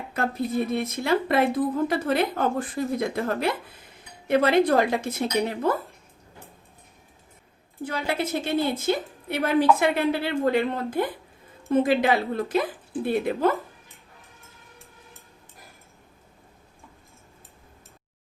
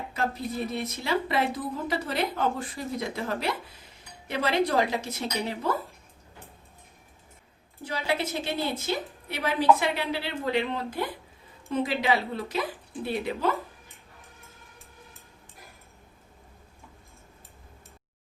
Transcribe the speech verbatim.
এক কাপ ভিজিয়ে দিয়েছিলাম, প্রায় দু ঘন্টা ধরে অবশ্যই ভেজাতে হবে। এবারে জলটাকে ছেঁকে নেব। জলটাকে ছেঁকে নিয়েছি। এবার মিক্সার গ্রাইন্ডারের বোলের মধ্যে মুগের ডালগুলোকে দিয়ে দেব।